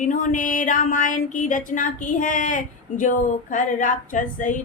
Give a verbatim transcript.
इन्होंने रामायण की रचना की है, जो खर राक्षस सहित